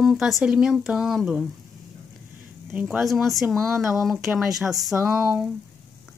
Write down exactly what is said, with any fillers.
não tá se alimentando. Tem quase uma semana, ela não quer mais ração.